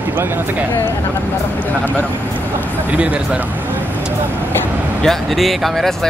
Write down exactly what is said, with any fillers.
Tiba kan nanti kayak enakan bareng gitu. Enakan bareng. Jadi biar beres bareng. Ya, jadi kameranya selesai